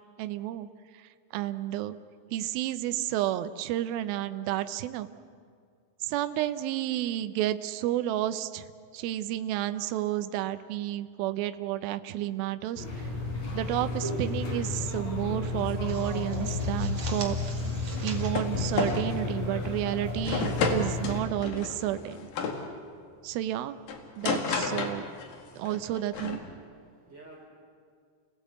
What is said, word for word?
anymore. And uh, he sees his uh, children, and that's enough. Sometimes we get so lost chasing answers that we forget what actually matters. The top spinning is uh, more for the audience than cop. We want certainty, but reality is not always certain. So, yeah, that's uh, also the thing.